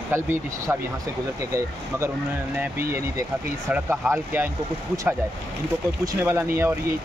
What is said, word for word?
कल भी डीसी साहब यहाँ से गुजर के गए, मगर उन्होंने भी ये नहीं देखा कि इस सड़क का हाल क्या है, इनको कुछ पूछा जाए। इनको कोई पूछने वाला नहीं है और ये